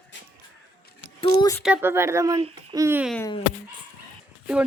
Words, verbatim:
two step పెడదామంటే